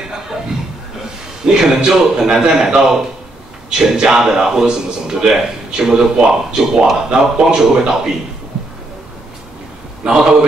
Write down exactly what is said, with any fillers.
你可能就很难再买到全家的啦，或者什么什么，对不对？全部都挂就挂了，然后光球会不会倒闭？然后它会不会